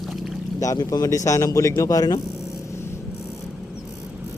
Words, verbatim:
Dami pa man din sanang bulig, no, pare, no?